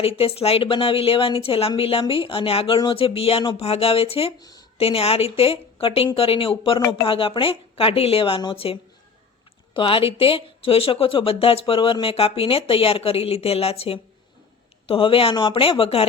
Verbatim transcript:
આ રીતે સ્લાઇડ બનાવી લેવાની છે લાંબી લાંબી, અને આગળનો જે બિયાનો ભાગ આવે છે તેને આ રીતે કટિંગ કરીને ઉપરનો ભાગ આપણે કાઢી લેવાનો છે। તો આ રીતે જોઈ શકો છો બધા જ પરવર મેં કાપીને તૈયાર કરી લીધેલા છે। તો હવે આનો આપણે વઘાર